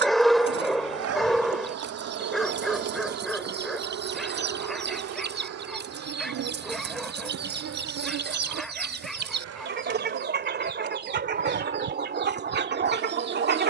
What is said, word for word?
(no speech)